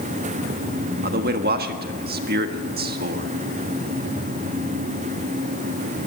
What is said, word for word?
On the way to Washington, spirited and sore.